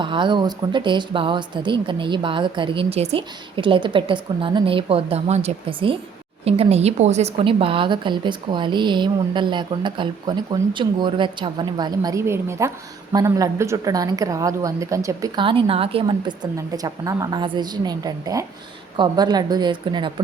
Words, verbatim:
బాగా పోసుకుంటే టేస్ట్ బాగా వస్తుంది. ఇంకా నెయ్యి బాగా కరిగించేసి ఇట్లయితే పెట్టేసుకున్నాను. నెయ్యి పోద్దాము అని చెప్పేసి ఇంకా నెయ్యి పోసేసుకొని బాగా కలిపేసుకోవాలి. ఏం ఉండలు లేకుండా కలుపుకొని కొంచెం గోరువెచ్చ అవ్వనివ్వాలి. మరీ వేడి మీద మనం లడ్డు చుట్టడానికి రాదు అందుకని చెప్పి. కానీ నాకేమనిపిస్తుందంటే చెప్పనా, నా సజెషన్ ఏంటంటే కొబ్బరి లడ్డు చేసుకునేటప్పుడు